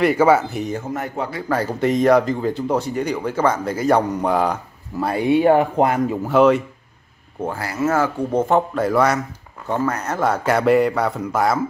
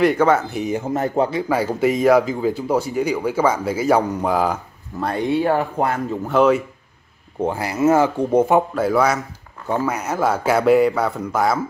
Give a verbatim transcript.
Quý vị các bạn, thì hôm nay qua clip này công ty Vigo Việt chúng tôi xin giới thiệu với các bạn về cái dòng máy khoan dùng hơi của hãng Cubo Fox Đài Loan, có mã là K B ba phần tám.